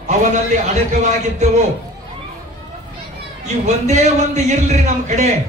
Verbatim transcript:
ಅವನಲ್ಲಿ ಅಡಕವಾಗಿದ್ದೆವು. ಈ ಒಂದೇ ಒಂದು ಇರ್ಲಿ ನಮ್ಮ ಕಡೆ.